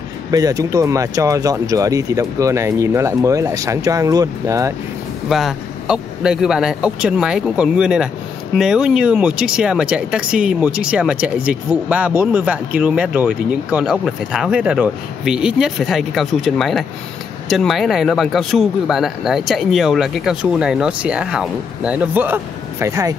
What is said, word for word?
Bây giờ chúng tôi mà cho dọn rửa đi thì động cơ này nhìn nó lại mới, lại sáng choang luôn. Đấy. Và ốc, đây các bạn này, ốc chân máy cũng còn nguyên đây này. Nếu như một chiếc xe mà chạy taxi, một chiếc xe mà chạy dịch vụ ba bốn mươi vạn km rồi thì những con ốc này phải tháo hết ra rồi. Vì ít nhất phải thay cái cao su chân máy này. Chân máy này nó bằng cao su các bạn ạ. Đấy, chạy nhiều là cái cao su này nó sẽ hỏng, đấy, nó vỡ, phải thay.